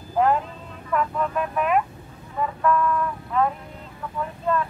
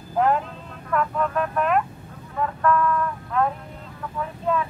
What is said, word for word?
dari Satpol P P serta dari kepolisian.